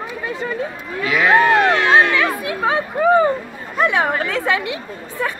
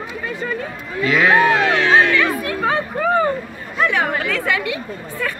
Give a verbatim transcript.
Yeah. Oh, merci beaucoup. Alors, les amis, certains